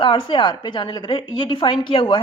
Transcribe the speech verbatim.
तार से आर पे जाने लग रहे हैं, ये डिफाइन किया हुआ है